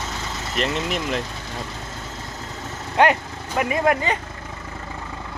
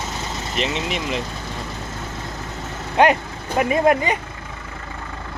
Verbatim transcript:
เสียงนิ่มๆเลยนะครับเฮ้ยวันนี้วันนี้